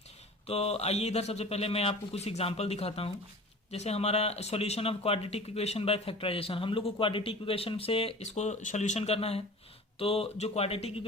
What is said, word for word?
तो आइए इधर सबसे पहले मैं आपको कुछ एग्जांपल दिखाता हूँ। जैसे हमारा solution of quadratic equation by factorization, हम लोग को क्वाड्रेटिक इक्वेशन से इसको सॉल्यूशन करना है। तो जो क्वाड्रेटिक